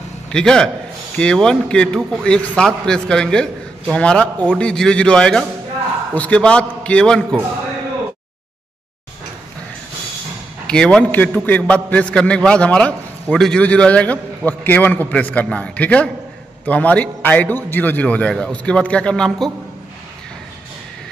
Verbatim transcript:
ठीक है, के वन के टू को एक साथ प्रेस करेंगे तो हमारा ओ डी जीरो जीरो आएगा। उसके बाद के वन को के वन के टू को एक बार प्रेस करने के बाद हमारा ओ डी जीरो जीरो आ जाएगा, वह के वन को प्रेस करना है। ठीक है, तो हमारी आई डू जीरो जीरो हो जाएगा। उसके बाद क्या करना हमको,